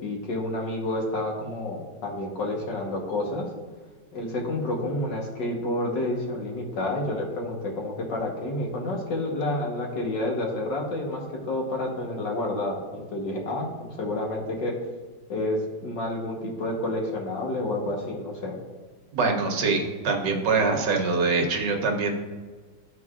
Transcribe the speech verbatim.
Vi que un amigo estaba como también coleccionando cosas. Él se compró como una skateboard de edición limitada y yo le pregunté como que para qué y me dijo, no, es que la, la quería desde hace rato y es más que todo para tenerla guardada. Y entonces dije, ah, seguramente que es algún tipo de coleccionable o algo así, no sé. Bueno, sí, también puedes hacerlo. De hecho, yo también